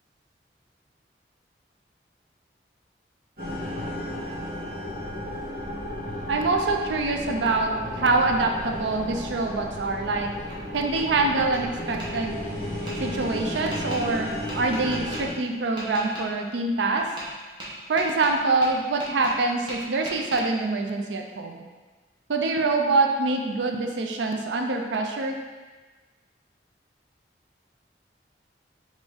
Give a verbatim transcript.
I'm also curious about how adaptable these robots are. Like, can they handle unexpected situations or are they strictly programmed for routine tasks? For example, what happens if there's a sudden emergency at home? Could a robot make good decisions under pressure?